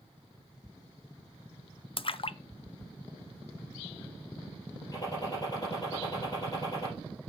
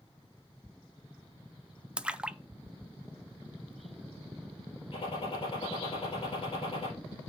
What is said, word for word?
(no speech)